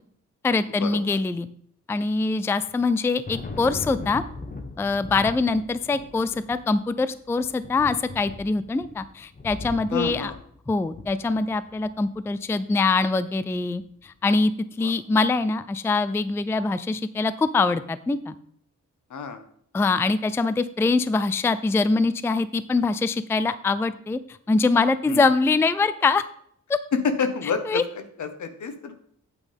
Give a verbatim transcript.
खरं तर मी बरोबर. गेलेली आणि जास्त म्हणजे एक कोर्स होता. अ, बारावी नंतरचा एक कोर्स होता, कॉम्प्युटर कोर्स होता, असं काहीतरी होतं नाही का. हां, त्याच्यामध्ये आ हां. हो, त्याच्यामध्ये आपल्याला कॉम्प्युटरचं ज्ञान वगैरे आणि तिथली वाह! मला आहे ना, अशा वेगवेगळ्या भाषा शिकायला खूप आवडतात नाही का. हां. हां आणि त्याच्यामध्ये फ्रेंच भाषा ती जर्मनीची आहे, ती पण भाषा शिकायला आवडते. म्हणजे मला ती हं. जमली नाही बरं का. मग मी कसं काय कसं काय? तेच तर.